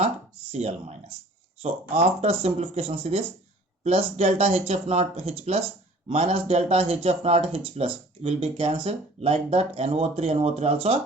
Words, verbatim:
naught Cl minus. So after simplification series, plus delta Hf naught H plus minus delta Hf naught H plus will be cancelled. Like that, N O three N O three also